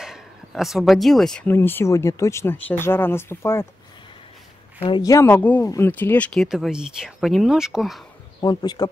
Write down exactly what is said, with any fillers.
освободилась, но не сегодня точно, сейчас жара наступает, я могу на тележке это возить понемножку. Вон пусть